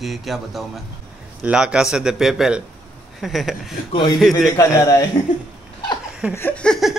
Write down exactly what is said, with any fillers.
ये क्या बताऊं मैं, ला कासा दे पेपेल कोई नहीं देखा जा रहा है।